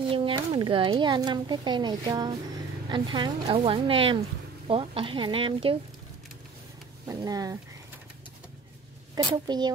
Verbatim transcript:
Nhiêu ngắn mình gửi năm cái cây này cho anh Thắng ở Quảng Nam, ủa ở Hà Nam chứ. Mình kết thúc video.